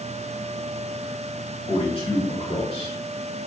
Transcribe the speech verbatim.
forty-two across.